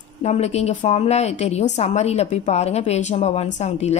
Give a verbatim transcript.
நம்மளுக்கு இங்கே ஃபார்முலா தெரியும், சம்மரியில் போய் பாருங்கள் பேஜ் நம்பர் ஒன் செவன்ட்டியில்.